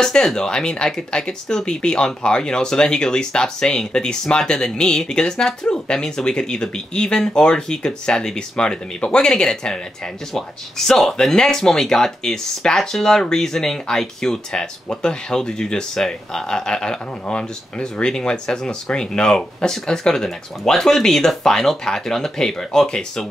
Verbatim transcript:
But still though, I mean, I could I could still be, be on par, you know, so then he could at least stop saying that he's smarter than me, because it's not true. That means that we could either be even, or he could sadly be smarter than me. But we're gonna get a ten out of ten, just watch. So, the next one we got is Spatula Reasoning I Q Test. What the hell did you just say? I, I, I don't know, I'm just, I'm just reading what it says on the screen. No. Let's, let's go to the next one. What will be the final pattern on the paper? Okay, so